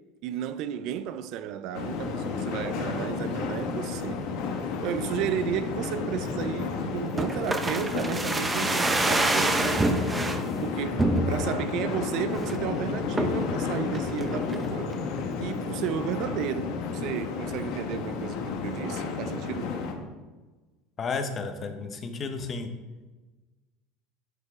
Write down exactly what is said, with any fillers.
e não tem ninguém para você agradar, a única pessoa que você vai agradar é você. Eu sugeriria que você precisa ir para um terapeuta, porque para saber quem é você, para você ter uma alternativa para sair desse eu da vida e para o seu eu verdadeiro. Você consegue entender alguma coisa que eu disse? Faz sentido? Faz, cara, faz muito sentido, sim.